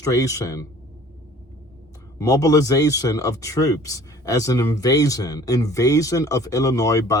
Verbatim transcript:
demonstration, mobilization of troops as an invasion, invasion of Illinois by